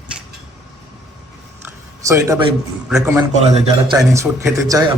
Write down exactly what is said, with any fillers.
So এটা ভাই recommend করা যায় যারা চাইনিজ ফুড খেতে চায়।